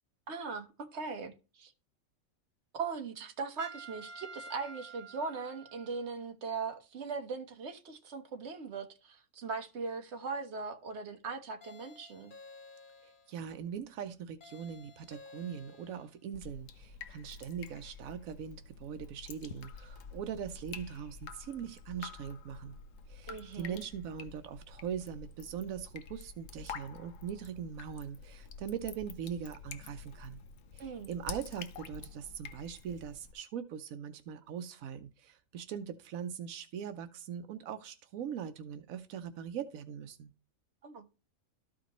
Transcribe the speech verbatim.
Ah, okay. Und da frage ich mich, gibt es eigentlich Regionen, in denen der viele Wind richtig zum Problem wird, zum Beispiel für Häuser oder den Alltag der Menschen? Ja, in windreichen Regionen wie Patagonien oder auf Inseln kann ständiger starker Wind Gebäude beschädigen oder das Leben draußen ziemlich anstrengend machen. Die Mhm. Menschen bauen dort oft Häuser mit besonders robusten Dächern und niedrigen Mauern, damit der Wind weniger angreifen kann. Hm. Im Alltag bedeutet das zum Beispiel, dass Schulbusse manchmal ausfallen, bestimmte Pflanzen schwer wachsen und auch Stromleitungen öfter repariert werden müssen. Oh.